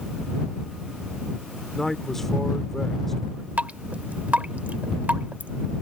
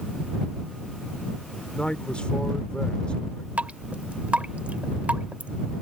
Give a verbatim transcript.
Night was far advanced.